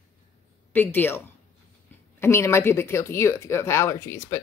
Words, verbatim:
Big deal. I mean, it might be a big deal to you if you have allergies, but